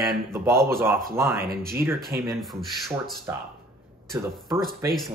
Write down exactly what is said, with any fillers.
and the ball was offline, and Jeter came in from shortstop to the first baseline.